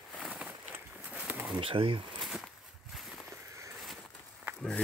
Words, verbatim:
You know what I'm saying?